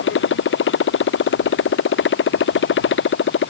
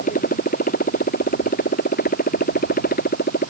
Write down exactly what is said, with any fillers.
(no speech)